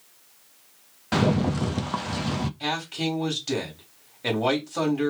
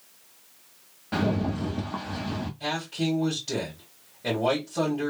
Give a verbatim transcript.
Half King was dead, and White Thunder